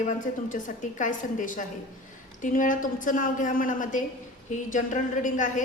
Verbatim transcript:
देवांचे तुमच्यासाठी काय संदेश आहे. तीन वेळा तुमचं नाव घ्या मनामध्ये. ही जनरल रीडिंग आहे.